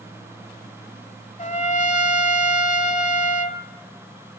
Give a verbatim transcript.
(no speech)